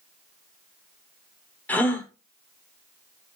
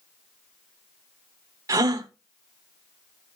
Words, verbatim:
(no speech)